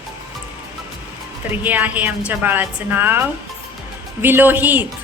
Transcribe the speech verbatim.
तर हे आहे आमच्या बाळाचं नाव विलोहित.